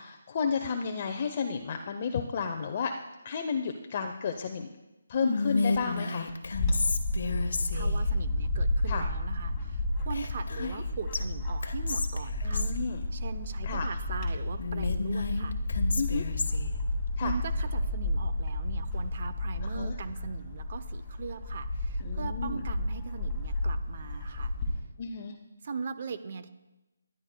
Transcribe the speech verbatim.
ควรจะทำยังไงให้สนิมอะมันไม่ลุกลาม หรือว่าให้มันหยุดการเกิดสนิมเพิ่มขึ้นได้บ้างไหมคะ? Midnight ถ้าว่า Conspiracy สนิมเนี่ยเกิดขึ้นค่แะ ล้วนะคะ ควรขัดหรือว่าขูดสนิมออกให้หมดก่อนค่ะ อืม เช่น ใช้กระดาษทรายหรือว่าแปรงนวดค่ะ Midnight อือฮึ Conspiracy หคลั่งะ จากขจัดสนิมออกแล้วเนี่ย ควรทาไพรเมอะฮอร์ะ กันสนิม แล้วก็สีเคลือบค่ะ อืเพื่อป้องม กันไม่ให้สนิมเนี่ยกลับมาค่ะ อือฮึ สำหรับเหล็กเนี่ย